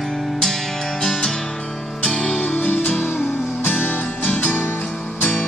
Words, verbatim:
(no speech)